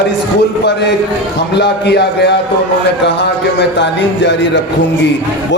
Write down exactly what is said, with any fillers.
School पर एक हमला किया गया तो उन्होंने कहा कि मैं तालीम जारी रखूंगी।